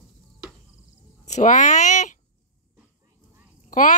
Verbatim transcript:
สวย